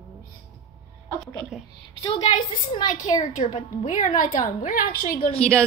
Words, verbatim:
Okay. okay. So guys, this is my character, but we're not done. We're actually going to... He does